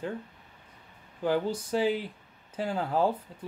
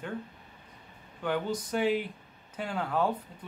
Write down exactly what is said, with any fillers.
So I will say ten and a half at